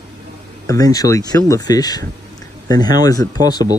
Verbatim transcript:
eventually kill the fish, then how is it possible